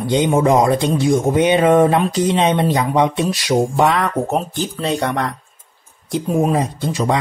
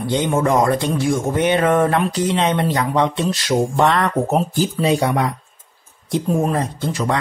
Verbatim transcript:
Dây màu đỏ là chân giữa của vê rờ năm ki này mình gắn vào chân số ba của con chip này các bạn. Chip nguồn này, chân số ba.